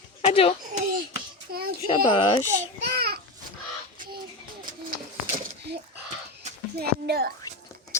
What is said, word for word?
Hadi o. Şabaş.